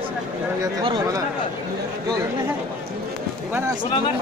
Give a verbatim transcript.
बरोबर